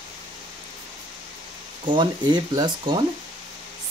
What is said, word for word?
cone A plus cone